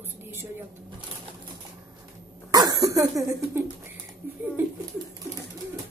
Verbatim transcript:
olsun diye şöyle yaptım.